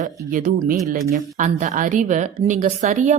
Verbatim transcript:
எதுவுமே இல்லைங்க. அந்த அறிவை நீங்க சரியா